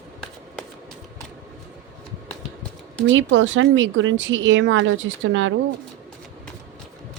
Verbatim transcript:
మీ person మీ గురించి ఏం ఆలోచిస్తున్నారు?